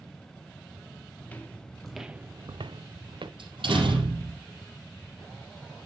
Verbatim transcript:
(no speech)